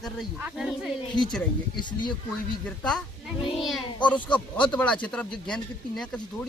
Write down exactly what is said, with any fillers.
कर रही है, खींच रही है, इसलिए कोई भी गिरता नहीं है। और उसका बहुत बड़ा क्षेत्र, अब गेंद कितनी नया कसी थोड़ी